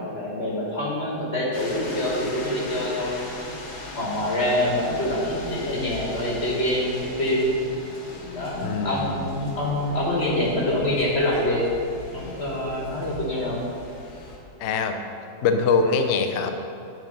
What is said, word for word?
Bạn bè mình thân á, người ta rủ đi chơi thì rủ đi chơi thôi. Còn ngoài ra mà tôi rảnh thì ở nhà tôi hay chơi game, xem phim. Đó. Ông Ừm. ông ông có nghe nhạc bình thường nghe nhạc thể loại gì? Ông, ơ, nói cho tôi nghe được hông? À, bình thường nghe nhạc hả?